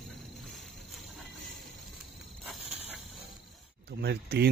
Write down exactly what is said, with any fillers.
तो मेरे तीन